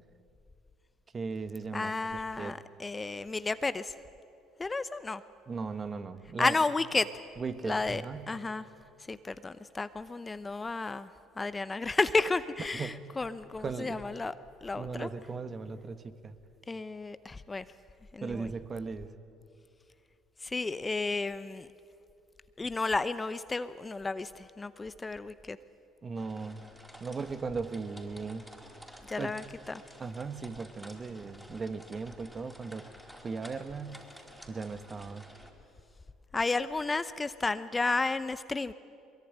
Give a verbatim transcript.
que se llama Wicked. Ah, eh, Emilia Pérez. ¿Era esa? No. No, no, no, no. La- Ah, no, Wicked. Wicked, La de. ajá. Ajá. Sí, perdón. Estaba confundiendo a Adriana Grande con, con ¿cómo se Con, llama la, la no, no otra? sé cómo se llama la otra chica, Eh, ay, bueno, pero sí anyway. sé cuál es. Sí, eh, y no la, y no viste, no la viste, no pudiste ver Wicked. No, no porque cuando fui, Ya la pues, habían quitado. ajá, sí, por temas de, de mi tiempo y todo, cuando fui a verla, ya no estaba. Hay algunas que están ya en stream.